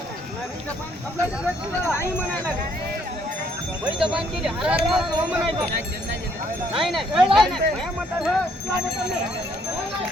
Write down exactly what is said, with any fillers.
नाही म्हणायला वैध बांध केली हर हर म्हणायचं नाही नाही